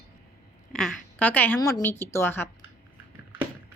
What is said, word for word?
อ่ะกอไก่ทั้งหมดมีกี่ตัวครับ